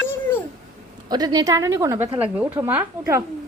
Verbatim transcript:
ওটা নিয়ে টানাটানি কোনো ব্যথা লাগবে। উঠো মা, উঠো।